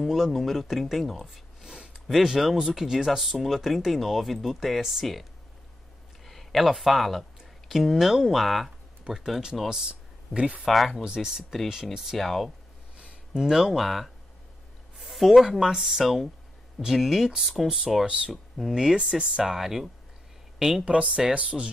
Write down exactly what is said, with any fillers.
súmula número trinta e nove. Vejamos o que diz a súmula trinta e nove do T S E. Ela fala que não há, importante nós grifarmos esse trecho inicial, não há formação de litisconsórcio necessário em processos